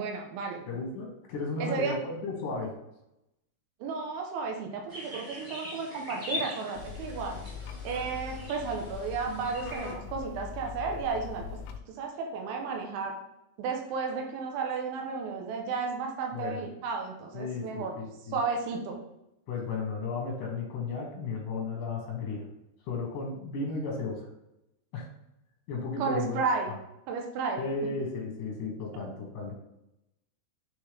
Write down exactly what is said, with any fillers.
Bueno, vale. ¿Te gusta? ¿Quieres una Ese salida día, fuerte o suave? no, suavecita, porque yo creo que eso estamos como en compartir, acuérdate que igual, eh, pues al otro día varios tenemos cositas que hacer y adicional, pues tú sabes que el tema de manejar después de que uno sale de una reunión de- ya es bastante Bueno, delicado, entonces sí, sí, mejor sí, sí. suavecito. Pues bueno, no le va a meter ni coñac ni ron a la sangría, solo con vino y gaseosa y un poquito de Con jugo de spray, naranja. con spray. Sí, sí, sí, sí, total, total.